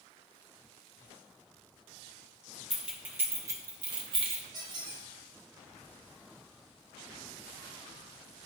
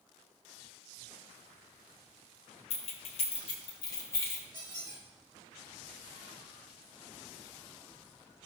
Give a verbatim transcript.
(no speech)